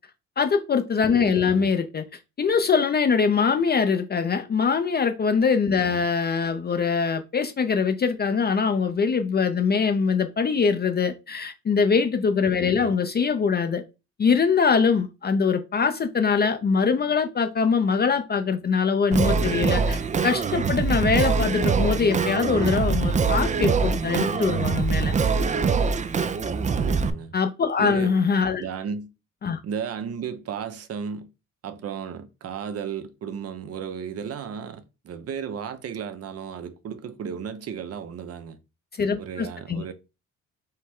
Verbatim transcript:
அத பொறுத்து தாங்க எல்லாமே இருக்கு. இன்னும் சொல்லணும்னா என்னுடைய மாமியார் இருக்காங்க. மாமியாருக்கு வந்து இந்த ஒரு பேஸ்மேக்கர வச்சிருக்காங்க. ஆனா, அவங்க வெளி வ இந்த மே இந்த படி ஏறுறது, இந்த வெயிட் தூக்குற வேலையெல்லாம் அவங்க செய்யக்கூடாது. இருந்தாலும், அந்த ஒரு பாசத்தினால மருமகளா பார்க்காம மகளா பார்க்கறதுனாலவோ என்னமோ தெரியல, கஷ்டப்பட்டு நான் வேல பார்த்துட்டு இருக்கும்போது எப்பயாவது ஒரு தடவ அவங்க ஒரு பார்ஃபி போட்டு எடுத்துட்டு வருவாங்க மேல. அப்போ அ அது அது இந்த அன் அ இந்த அன்பு, பாசம், அப்புறம் காதல், குடும்பம், உறவு இதெல்லாம் வெவ்வேறு வார்த்தைகளா இருந்தாலும், அது குடுக்கக்கூடிய உணர்ச்சிகள்லாம் ஒண்ணுதாங்க. ஒரு சிறப்பா சொன்னீங்க. ஒரு